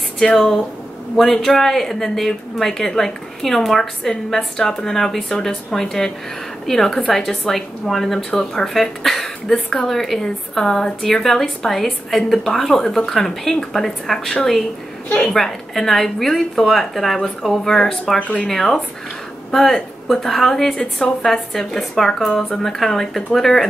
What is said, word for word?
still wouldn't dry, and then they might get like, you know, marks and messed up, and then I'll be so disappointed, you know, because I just like wanted them to look perfect. This color is uh, Deer Valley Spice. In the bottle it looked kind of pink, but it's actually red, and I really thought that I was over sparkly nails, but with the holidays it's so festive, the sparkles and the kind of like the glitter, and